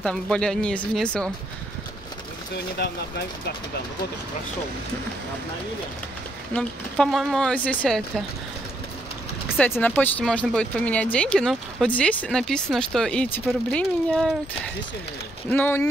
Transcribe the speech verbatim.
Там более низ, внизу. Это недавно обновили, как недавно, год уж прошел, обновили. Ну, по-моему, здесь это... Кстати, на почте можно будет поменять деньги, но вот здесь написано, что и типа рубли меняют. Здесь и меняют. Ну,